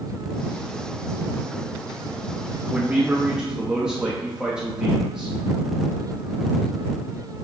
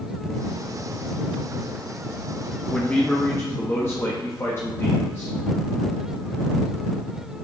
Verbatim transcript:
When Mima reaches the Lotus Lake, he fights with demons.